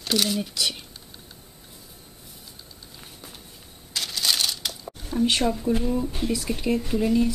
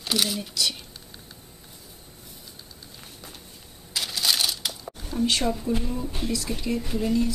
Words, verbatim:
তুলে নিচ্ছি। আমি সবগুলো বিস্কিটকে তুলে নিয়েছি।